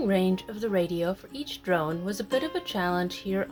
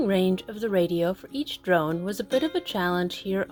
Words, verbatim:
range of the radio for each drone was a bit of a challenge here